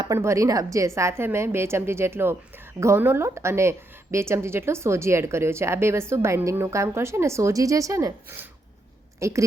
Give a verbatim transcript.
પણ ભરીને આપજે. સાથે મેં બે ચમચી જેટલો ઘઉંનો લોટ અને બે ચમચી જેટલો સોજી એડ કર્યો છે. આ બે વસ્તુ બાઇન્ડિંગનું કામ કરશે. ને સોજી જે છે ને એ